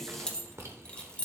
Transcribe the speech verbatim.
(no speech)